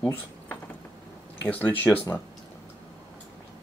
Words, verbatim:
вкус, если честно.